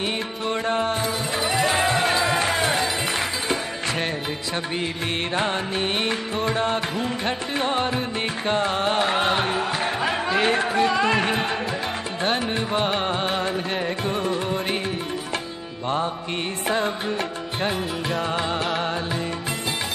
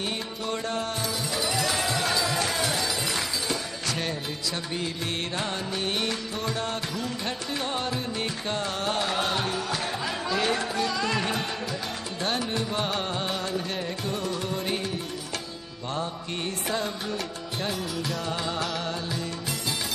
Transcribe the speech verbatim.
थोड़ा छैल छबीली रानी थोड़ा घूंघट और निकाल, एक तू ही धनवान है गोरी, बाकी सब कंगाल।